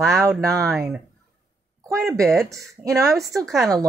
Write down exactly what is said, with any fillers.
Cloud nine. Quite a bit. You know, I was still kind of